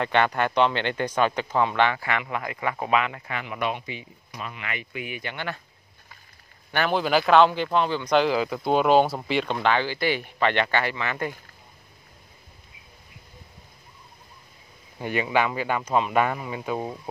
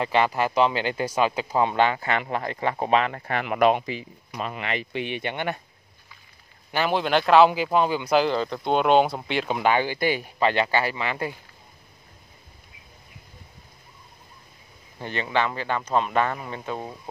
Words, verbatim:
การทายตอมเมียนไอเตสอยตึกทอมล้างคานลายคลาโกบ้านนะคานมาดองปีมาไงปีจังงั้นนะน้ามวยเป็นนักกราวกี่พ่อเป็นเสือตัวตัวโรงสมปีดกำได้ไอเต้ป่ายากายมันเต้ยังดำไปดำทอมด้านเป็นตัว